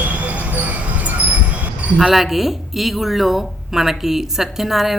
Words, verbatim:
అలాగే ఈ గుళ్ళో మనకి సత్యనారాయణ